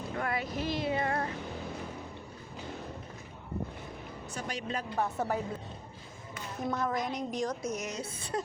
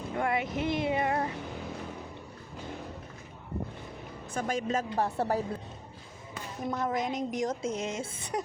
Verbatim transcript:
Right here. Sabay vlog ba? Sabay vlog. Yung mga raining beauties.